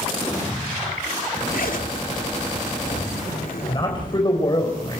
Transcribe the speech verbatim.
Not for the world, right?